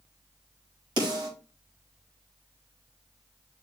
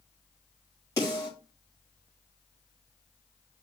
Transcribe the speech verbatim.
(no speech)